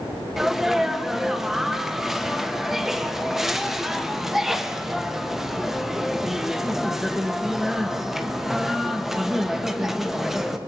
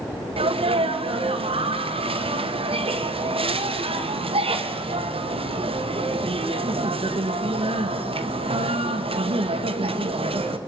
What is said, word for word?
(no speech)